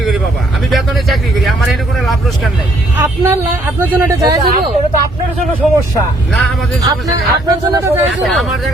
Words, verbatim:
বাবা আমি বেতনে চাকরি করি, আমার এখানে কোনো লাভ লোকসান নাই। আপনার আপনার জন্য এটা জায়েজ হলো? এটা তো আপনার জন্য সমস্যা না, আমাদের সমস্যা। আপনার জন্য এটা জায়েজ হলো? আমার